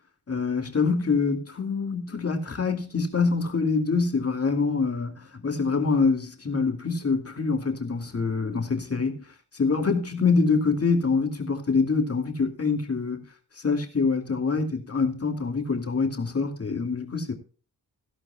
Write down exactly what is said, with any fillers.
Euh, je t'avoue que tout- toute la traque qui se passe entre les deux, c'est vraiment, euh, ouais, c'est vraiment euh, ce qui m'a le plus euh, plu en fait dans ce, dans cette série. C'est en fait tu te mets des deux côtés, tu as envie de supporter les deux, tu as envie que Hank euh, sache qui est Walter White et en même temps tu as envie que Walter White s'en sorte et donc du coup c'est